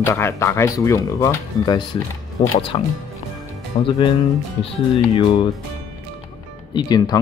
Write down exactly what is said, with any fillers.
打开打开书用的吧，应该是。哦，好长。然后这边也是有一点糖。